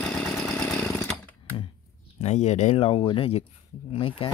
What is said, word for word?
Nãy giờ để lâu rồi đó, giật mấy cái